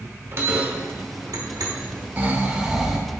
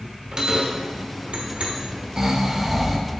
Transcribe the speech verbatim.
(no speech)